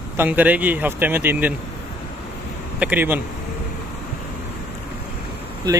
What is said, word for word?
तंग करेगी हफ्ते में तीन दिन तकरीबन।